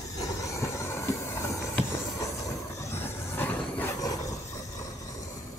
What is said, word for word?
(no speech)